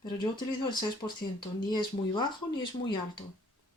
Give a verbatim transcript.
pero yo utilizo el seis por ciento, ni es muy bajo ni es muy alto.